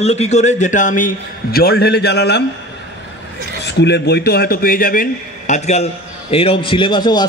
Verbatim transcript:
কি করে, যেটা আমি জল ঢেলে জ্বালালাম। স্কুলের বই তো হয়তো পেয়ে যাবেন, আজকাল এইরকম সিলেবাসও